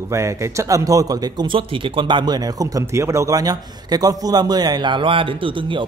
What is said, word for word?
về cái chất âm thôi, còn cái công suất thì cái con ba mươi này không thấm thía vào đâu các bác nhá. Cái con Full ba mươi này là loa đến từ thương hiệu